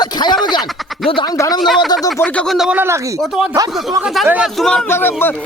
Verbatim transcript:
খাই আমি কেন ধান ধান দেবো তো পরীক্ষা করে দেবো না নাকি ও তোমার ধান তোমাকে তোমার